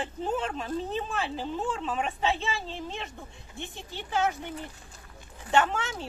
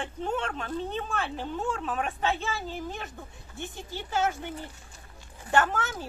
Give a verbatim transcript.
Нормам, минимальным нормам расстояние между десятиэтажными домами